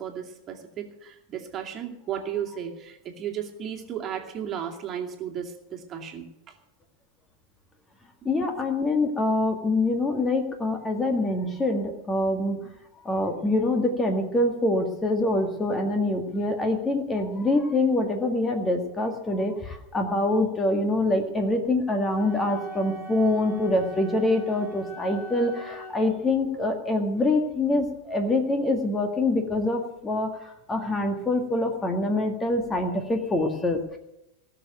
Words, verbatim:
for this specific discussion. What do you say? If you just please to add few last lines to this discussion. Yeah, I mean, uh, you know, like uh, as I mentioned, um, uh, you know, the chemical forces also and the nuclear. I think everything, whatever we have discussed today about, uh, you know, like everything around us from phone to refrigerator to cycle, I think uh, everything is everything is working because of uh, a handful full of fundamental scientific forces.